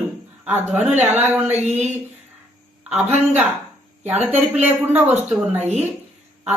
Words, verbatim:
ఆ ధ్వనులు ఎలాగ ఉన్నాయి, అభంగా ఎడతెరిపి లేకుండా వస్తూ ఉన్నాయి. ఆ